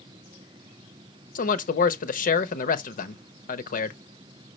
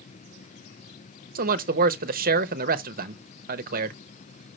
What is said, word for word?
So much the worse for the sheriff and the rest of them, I declared.